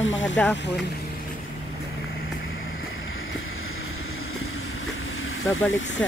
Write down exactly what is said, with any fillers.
Mga dahon. Babalik sa